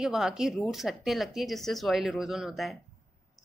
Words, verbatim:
वहाँ की रूट्स हटने लगती हैं, जिससे सॉइल इरोजन होता है।